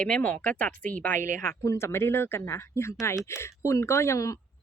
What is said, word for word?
แม่หมอก็จัดสี่ใบเลยค่ะคุณจะไม่ได้เลิกกันนะยังไงคุณก็ยัง